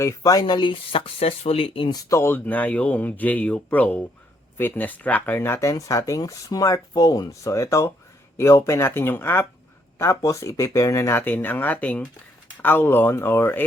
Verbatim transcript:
Okay, finally, successfully installed na yung J U Pro fitness tracker natin sa ating smartphone. So, ito, i-open natin yung app, tapos i-prepare na natin ang ating Owlon or